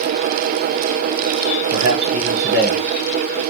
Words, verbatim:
perhaps even today.